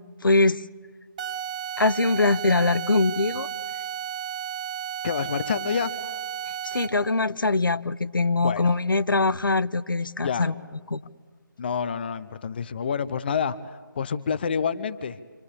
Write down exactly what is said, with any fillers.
pues ha sido un placer hablar contigo. ¿Qué vas marchando ya? Sí, tengo que marchar ya porque tengo, bueno. como vine de trabajar, tengo que descansar ya. un poco. No, no, no, importantísimo. Bueno, pues nada, pues un placer igualmente.